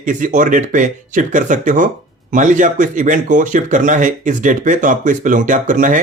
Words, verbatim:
किसी और डेट पे शिफ्ट कर सकते हो। मान लीजिए आपको इस इवेंट को शिफ्ट करना है इस डेट पे, तो आपको इस पे लॉन्ग टैप करना है